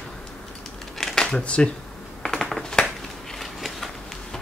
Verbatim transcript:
Let's see.